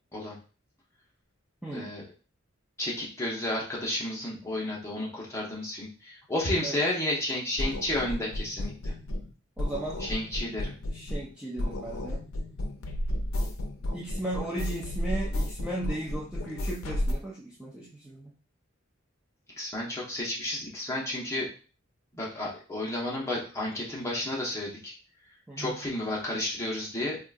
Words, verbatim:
olan. Hmm. Ee, çekik gözlü arkadaşımızın oynadığı, onu kurtardığımız film. O filmse evet. eğer yine Shang-Chi önde kesinlikle. O zaman Shang-Chi derim. Shang-Chi derim ben de. X-Men Origins mi? X-Men Days of the Future Past mi? Ne kadar çok X-Men seçmişiz burada. X-Men çok seçmişiz. X-Men çünkü bak oylamanın, anketin başına da söyledik. Hı-hı. Çok filmi var karıştırıyoruz diye.